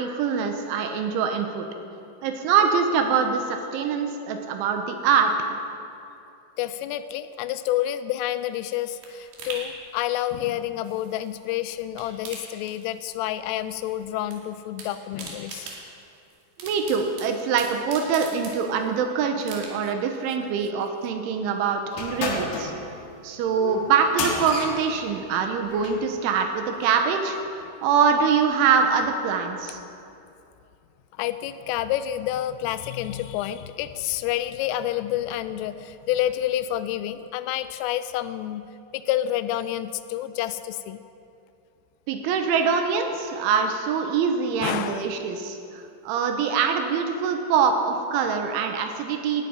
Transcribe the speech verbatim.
playfulness I enjoy in food. It's not just about the sustenance, it's about the art. Definitely, and the stories behind the dishes too. I love hearing about the inspiration or the history. That's why I am so drawn to food documentaries. Me too. It's like a portal into another culture or a different way of thinking about ingredients. So, back to the fermentation. Are you going to start with the cabbage or do you have other plans? I think cabbage is the classic entry point. It's readily available and uh, relatively forgiving. I might try some pickled red onions too, just to see. Pickled red onions are so easy and delicious. Uh, they add a beautiful pop of color and acidity